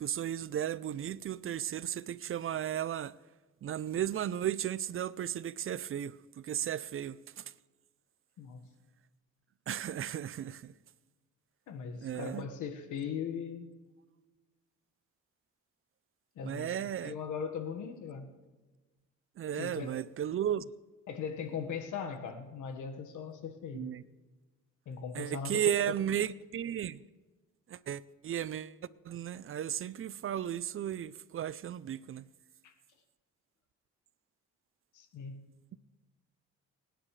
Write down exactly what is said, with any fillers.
que o sorriso dela é bonito, e o terceiro você tem que chamar ela na mesma noite antes dela perceber que você é feio, porque você é feio. Nossa. É, mas o é. cara pode ser feio e... É, mas é... Tem uma garota bonita, cara. É, Sim, mas pelo... É que deve ter que compensar, né, cara? Não adianta só ser feio, né? Tem que compensar. É que é meio que... É, e é meio, né? Aí eu sempre falo isso e fico rachando o bico, né? Sim.